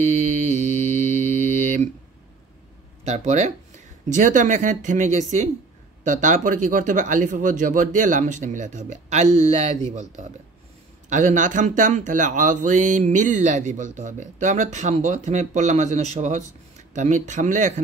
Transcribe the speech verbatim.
তারপরে যেহেতু আমি এখানে থেমে গেছি তো তারপরে কি করতে হবে আলিফের উপর জবর দিয়ে লামের সাথে মিলাতে হবে আল্লাযী বলতে হবে আর যদি না থামতাম তাহলে আযীমিল্লাযী বলতে হবে তো আমরা থামবো থেমে পড়লাম আমার জন্য সহজ তো আমি থামলে এখানে